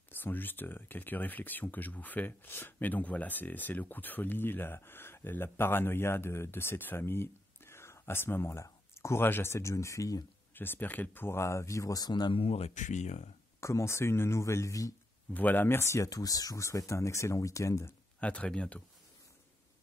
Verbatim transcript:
Ce sont juste quelques réflexions que je vous fais. Mais donc voilà, c'est le coup de folie, la, la paranoïa de, de cette famille à ce moment-là. Courage à cette jeune fille. J'espère qu'elle pourra vivre son amour et puis euh, commencer une nouvelle vie. Voilà, merci à tous. Je vous souhaite un excellent week-end. À très bientôt.